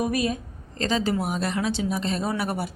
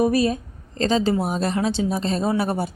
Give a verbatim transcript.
जो भी है ਇਹਦਾ ਦਿਮਾਗ ਹੈ ਹੈ ਨਾ ਜਿੰਨਾ ਕੁ ਹੈਗਾ ਉਹਨਾਂ ਕੁ ਵਰਤ